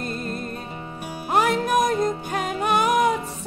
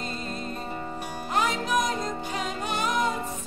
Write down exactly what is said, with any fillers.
I know you cannot